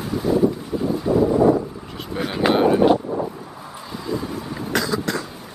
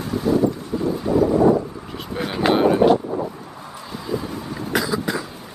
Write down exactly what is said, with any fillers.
J'espère la